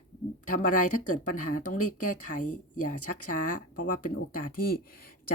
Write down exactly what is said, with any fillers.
ทำอะไรถ้าเกิดปัญหาต้องรีบแก้ไขอย่าชักช้าเพราะว่าเป็นโอกาสที่